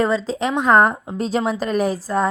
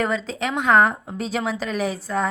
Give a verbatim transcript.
वरती एम हा बीजमंत्र लिहायचा आहे.